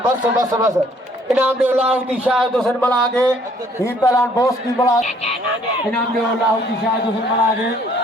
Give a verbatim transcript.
बस बस बस इनाम दे लाहौती शाहिद हुसैन मलागे ही पहलवान बॉस की बला इनाम दे लाहौती शाहिद हुसैन मलागे।